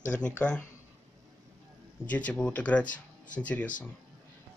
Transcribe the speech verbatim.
наверняка дети будут играть с интересом.